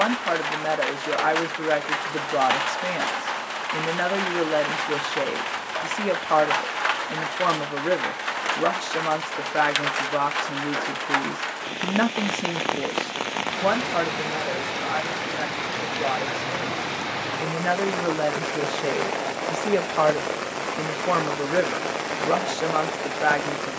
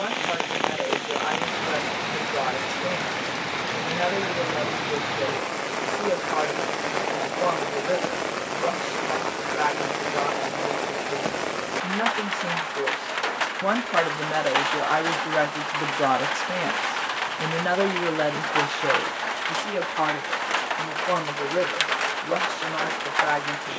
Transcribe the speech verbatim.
One part of the meta is your iris directed to the broad expanse. When the meta mover led into a shape, you see a part of it, in the form of a river, rush amongst the fragments of rocks and roots of trees, and nothing seemed forced. One part of the meta is your iris directed to the broad expanse. In another you are led into a shade. You see a part of it, in the form of a river, rush amongst the fragments of